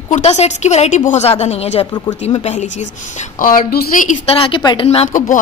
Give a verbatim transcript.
Kurta sets की variety बहुत ज़्यादा नहीं है जयपुर कुर्ती में, पहली चीज़। और दूसरी, इस तरह के पैटर्न में आपको बहुत